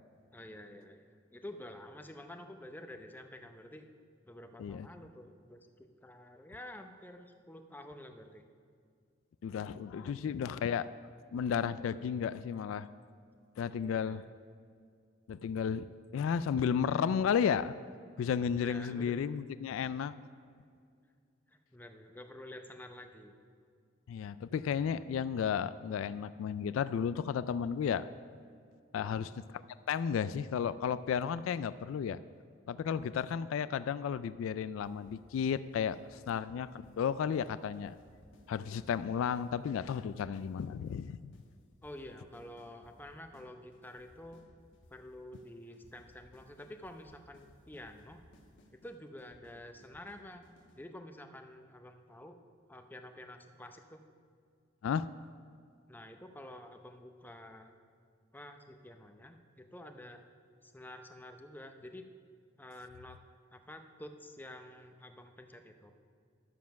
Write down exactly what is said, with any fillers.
Oh iya iya. Itu udah lama sih, Bang, kan aku belajar dari S M P kan, berarti beberapa tahun Iya, lalu tuh. Sekitar ya hampir sepuluh tahun lah berarti. Udah, udah itu sih udah kayak mendarah daging nggak sih, malah udah tinggal udah tinggal ya sambil merem kali ya bisa ngenjreng Nah, sendiri, musiknya enak. benar, nggak perlu lihat senar lagi. Iya, tapi kayaknya yang nggak nggak enak main gitar dulu tuh kata temanku ya, eh, harus nyetem nyetem nggak sih? Kalau kalau piano kan kayak nggak perlu ya. Tapi kalau gitar kan kayak kadang kalau dibiarin lama dikit kayak snarnya kendor kali ya katanya. Harus disetem ulang, tapi nggak tahu tuh caranya gimana. Oh iya, kalau apa namanya, kalau gitar itu perlu di stem-stem ulang sih. Tapi kalau misalkan piano itu juga ada senarnya, Bang. Jadi kalau misalkan abang tahu uh, piano-piano klasik tuh, Hah? nah itu kalau abang buka apa si pianonya itu ada senar-senar juga. Jadi uh, not apa tuts yang abang pencet itu